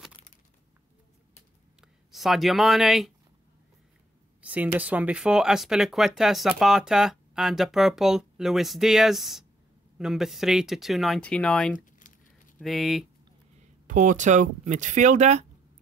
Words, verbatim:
Sadio Mane. Seen this one before. Azpilicueta, Zapata, and the purple Luis Diaz. Number three to two ninety-nine. The Porto midfielder.